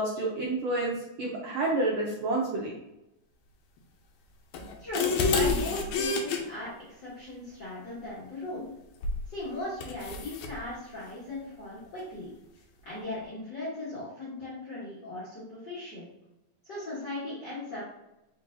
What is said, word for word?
positive influence if handled responsibly. True, but most cases are exceptions rather than the rule. See, most reality stars rise and fall quickly, and their influence is often temporary or superficial. So society ends up